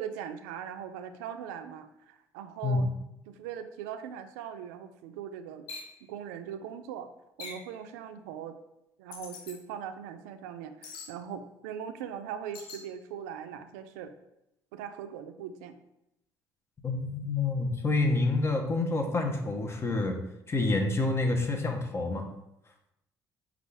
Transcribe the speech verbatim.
个检查，然后把它挑出来嘛，然后就是为了提高生产效率，然后辅助这个工人这个工作，我们会用摄像头，然后去放到生产线上面，然后人工智能它会识别出来哪些是不太合格的部件。哦，所以您的工作范畴是去研究那个摄像头吗？